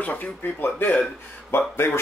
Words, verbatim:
There's a few people that did, but they were